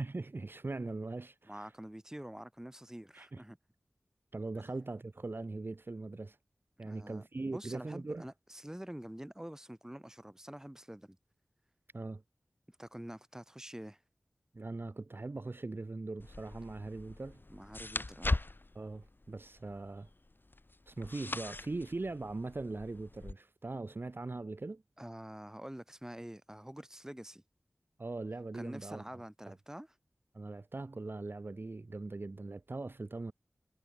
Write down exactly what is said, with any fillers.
اشمعنى المقش؟ ما كانوا بيطيروا معانا، كان نفسي اطير. فلو دخلت هتدخل انهي بيت في المدرسة؟ يعني كان آه في بص، انا بحب جريفندور. انا سليذرين جامدين قوي، بس هم كلهم اشرار، بس انا بحب سليذرين. اه. انت كنا كنت هتخش ايه؟ انا كنت احب اخش جريفندور بصراحة مع هاري بوتر. مع هاري بوتر، اه. اه بس آه بس مفيش بقى في في لعبة عامة لهاري بوتر شفتها او سمعت عنها قبل كده. آه، هقول لك اسمها ايه، آه هوجرتس ليجاسي. اه اللعبة دي كان جامدة نفسي أوي العبها، انت بصراحة. لعبتها؟ انا لعبتها كلها، اللعبة دي جامدة جدا، لعبتها وقفلتها.